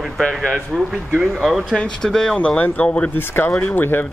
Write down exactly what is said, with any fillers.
Repair guys, we'll be doing oil change today on the Land Rover Discovery. We have